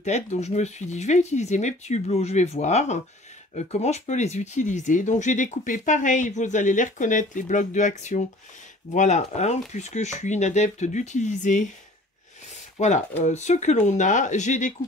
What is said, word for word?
tête. Donc je me suis dit, je vais utiliser mes petits hublots, je vais voir euh, comment je peux les utiliser. Donc j'ai découpé pareil, vous allez les reconnaître, les blocs de action. Voilà, hein, puisque je suis une adepte d'utiliser, voilà, euh, ce que l'on a. J'ai découpé